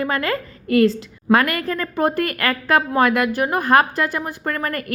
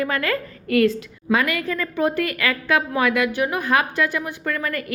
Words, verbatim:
পরিমাণে ইস্ট, মানে এখানে প্রতি এক কাপ ময়দার জন্য হাফ চা চামচ পরিমাণে